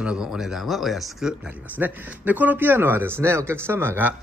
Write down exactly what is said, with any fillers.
その分お値段はお安くなりますね。で、このピアノはですね、お客様が